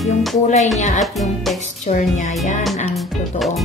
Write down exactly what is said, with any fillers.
yung kulay niya at yung texture niya, yan ang totoong